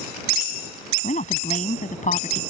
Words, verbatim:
We're not to blame for the poverty